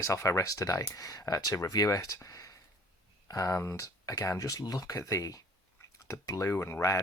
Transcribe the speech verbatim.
Software Risk today uh, to review it. And again, just look at the the blue and red